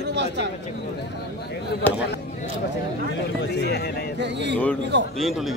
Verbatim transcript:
तीन